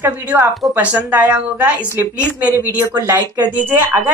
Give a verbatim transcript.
का वीडियो आपको पसंद आया होगा, इसलिए प्लीज मेरे वीडियो को लाइक कर दीजिए। अगर